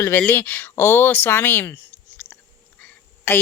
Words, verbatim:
వెళ్ళి, ఓ స్వామి